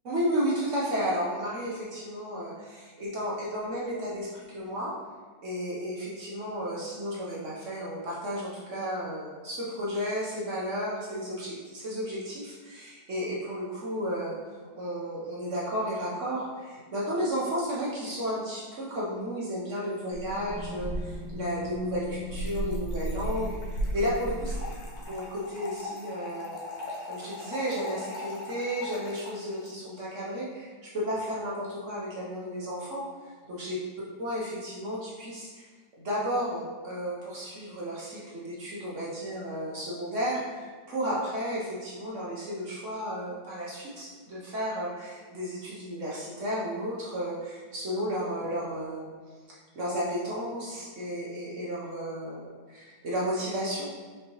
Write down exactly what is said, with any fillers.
Oui, oui, oui, tout à fait. Alors mon mari effectivement, heu, est dans est dans le même état d'esprit que moi et et effectivement, heu, sinon je l'aurais pas fait. On partage en tout cas, heu, ce projet, ces valeurs, ces object ces objectifs et et pour le coup, heu, on on est d'accord et raccord. Maintenant les enfants, c'est vrai qu'ils sont un petit peu comme nous, ils aiment bien le voyage, heu, la de nouvelles cultures, de nouvelles langues. Mais là, pour le coup, c'est mon côté aussi, heu, comme je te disais, j'aime la sécurité, j'aime les choses, heu, qui sont encadrées. Je peux pas faire n'importe quoi avec l'avenir de mes enfants. Donc j'ai besoin effectivement qu'ils puissent d'abord, heu, poursuivre leur cycle d'études, on va dire, heu, secondaires, pour après effectivement leur laisser le choix, heu, par la suite de faire, heu, des études universitaires ou autres, heu, selon leurs, heu, leurs, heu, leurs appétences et et et leurs, heu, et leurs motivations.